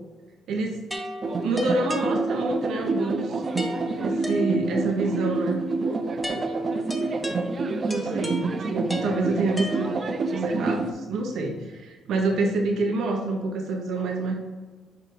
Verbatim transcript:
Eles no dorama mostra muito, né, esse, essa visão, né? Não sei, talvez eu tenha visto os errados, não sei. Mas eu percebi que ele mostra um pouco essa visão mais